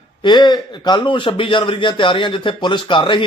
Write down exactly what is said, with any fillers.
ਇਹ ਕੱਲ ਨੂੰ ਛੱਬੀ ਜਨਵਰੀ ਦੀਆਂ ਤਿਆਰੀਆਂ ਜਿੱਥੇ ਪੁਲਿਸ ਕਰ ਰਹੀ